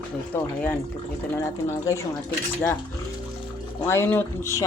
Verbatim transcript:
Ito, ayan. Ito na natin mga guys yung ating isda. Kung ayaw nyo siya